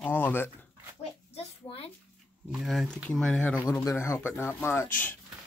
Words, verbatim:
all of it. Wait, just one? Yeah, I think he might have had a little bit of help, but not much.